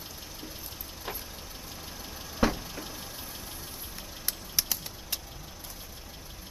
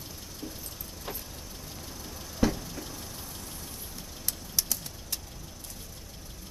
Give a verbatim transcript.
(no speech)